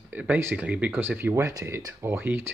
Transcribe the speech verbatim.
Basically, because if you wet it or heat